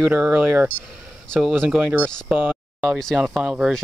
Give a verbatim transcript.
earlier, so it wasn't going to respond obviously on a final version.